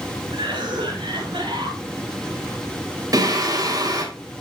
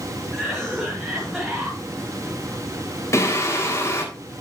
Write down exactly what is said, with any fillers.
(no speech)